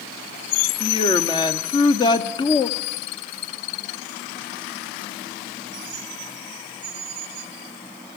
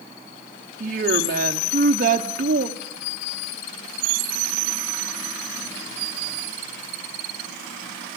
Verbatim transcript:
Here, man, through that door.